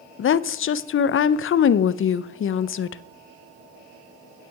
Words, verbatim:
"That's just where I'm coming with you," he answered.